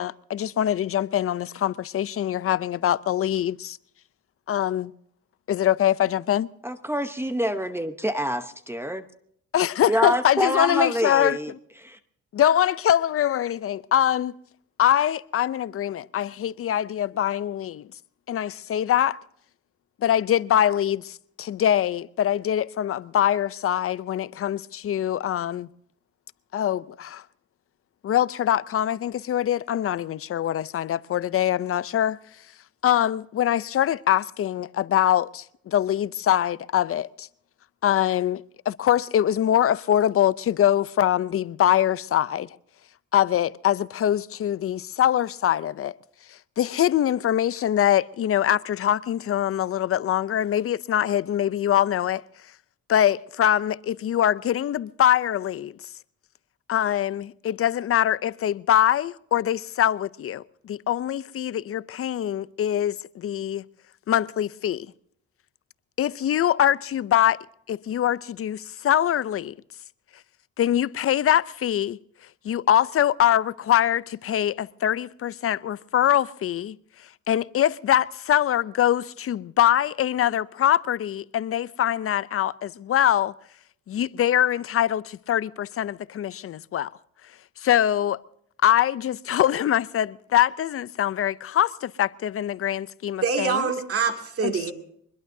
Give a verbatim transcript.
I just wanted to jump in on this conversation you're having about the leads. Um, is it okay if I jump in? Of course, you never need to ask, dear. I just want to make sure. Don't want to kill the room or anything. Um, I, I'm in agreement. I hate the idea of buying leads. And I say that, but I did buy leads today, but I did it from a buyer side when it comes to, um, oh, realtor dot com, I think is who I did. I'm not even sure what I signed up for today. I'm not sure. Um, when I started asking about the lead side of it, um, of course, it was more affordable to go from the buyer side of it as opposed to the seller side of it. The hidden information that, you know, after talking to them a little bit longer, and maybe it's not hidden, maybe you all know it, but from if you are getting the buyer leads, um, it doesn't matter if they buy or they sell with you. The only fee that you're paying is the monthly fee. If you are to buy, if you are to do seller leads, then you pay that fee. You also are required to pay a thirty percent referral fee. And if that seller goes to buy another property and they find that out as well, you, they are entitled to thirty percent of the commission as well. So I just told them, I said, that doesn't sound very cost effective in the grand scheme of things. They own App City.